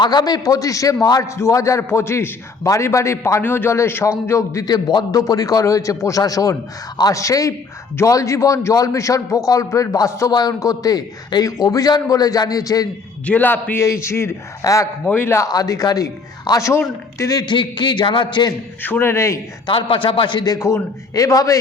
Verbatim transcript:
আগামী পঁচিশে মার্চ দু হাজার পঁচিশ বাড়ি বাড়ি পানীয় জলের সংযোগ দিতে বদ্ধপরিকর হয়েছে প্রশাসন। আর সেই জল জীবন জল মিশন প্রকল্পের বাস্তবায়ন করতে এই অভিযান বলে জানিয়েছেন জেলা পিএইচির এক মহিলা আধিকারিক। আসুন তিনি ঠিক কী জানাচ্ছেন শুনে নেই, তার পাশাপাশি দেখুন এভাবে